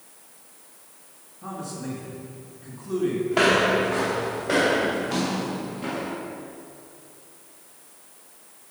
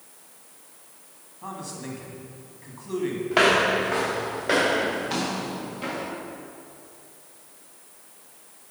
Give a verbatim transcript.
Thomas Lincoln, concluding